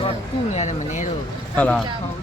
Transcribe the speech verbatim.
ကုနေရတယ်မနေတော့ဟုတ်လား